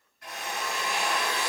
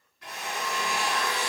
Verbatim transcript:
(no speech)